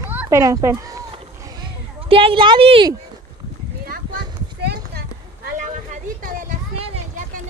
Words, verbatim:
Espera, espera. ¡Tía Gladys! Mira cuán cerca a la bajadita de la sede, ya tenemos